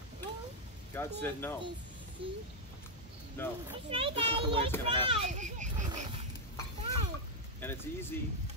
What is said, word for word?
God said no. No. This is the way it's going to happen. And it's easy